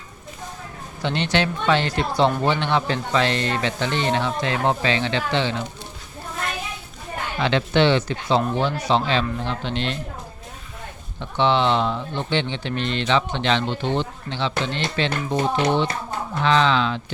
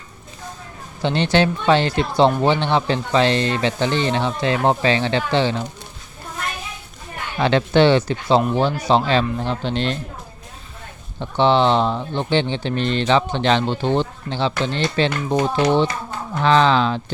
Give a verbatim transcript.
ตอนนี้ใช้ไฟสิบสองโวลต์นะครับเป็นไฟแบตเตอรี่นะครับใช้หม้อแปลงอะแดปเตอร์นะครับอะแดปเตอร์สิบสองโวลต์สองแอมป์นะครับตัวนี้แล้วก็ลูกเล่นก็จะมีรับสัญญาณบลูทูธนะครับตัวนี้เป็นบลูทูธ ห้า